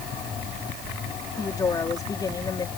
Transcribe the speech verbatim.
Eudora was beginning to make